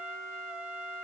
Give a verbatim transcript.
(no speech)